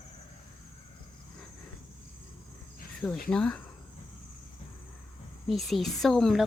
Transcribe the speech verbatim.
สวยเนาะมีสีส้มแล้ว